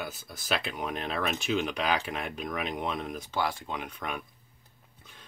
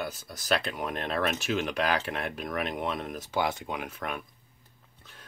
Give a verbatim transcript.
a, a second one in. I run two in the back, and I had been running one in this plastic one in front.